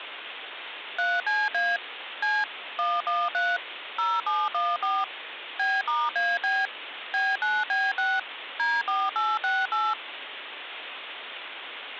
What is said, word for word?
(no speech)